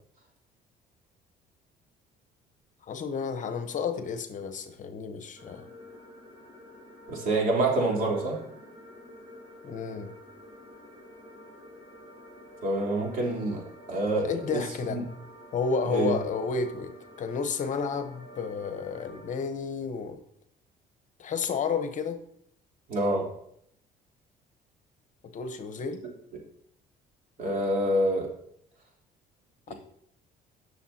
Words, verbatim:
حاسس ان انا انا مسقط الاسم بس فاهمني مش. بس هي جمعت منظره صح؟ امم طب أنا ممكن ايه آه الضحك ده؟ اسم. هو ايه. هو ويت ويت كان نص ملعب آه، ألماني وتحسه عربي كده. اه. ما تقولش أوزيل. آه،